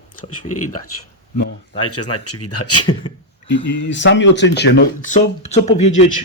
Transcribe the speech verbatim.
Coś widać. No. Dajcie znać, czy widać. I, i sami ocencie, no co, co powiedzieć